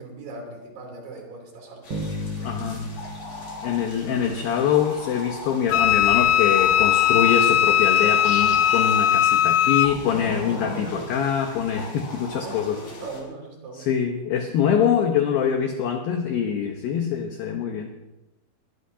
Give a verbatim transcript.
en vida principal, ya te da igual, estás harto. Ajá. En el, en el Shadows he visto mi, a mi hermano que construye su propia aldea, pone, pone una casita aquí, pone un gatito acá, pone muchas cosas. Sí, es nuevo, yo no lo había visto antes y sí, se, se ve muy bien.